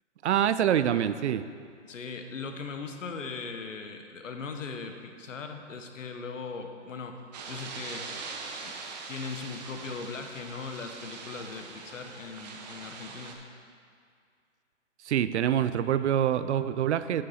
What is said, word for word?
Ah, esa la vi también, sí. Sí, lo que me gusta de, de- al menos de Pixar, es que luego, bueno, yo sé que tienen su propio doblaje, ¿no? Las películas de Pixar en, en Argentina. Sí, tenemos nuestro propio do- doblaje.